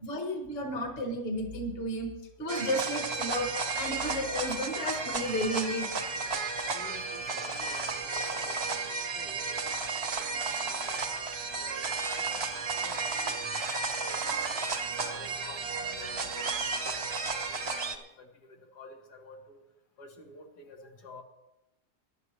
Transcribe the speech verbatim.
why we are not telling anything to him? He was just like poor, and he was like, I don't have money really. continue with the college, I want to pursue more thing as a job.